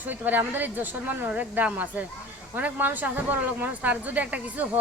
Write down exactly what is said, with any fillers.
হইতে পারে। আমাদের এই যশোর মানে অনেক দাম আছে, অনেক মানুষ আছে বড় লোক মানুষ, তার যদি একটা কিছু